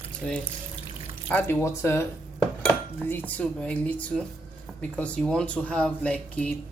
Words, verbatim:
So add the water little by little because you want to have like a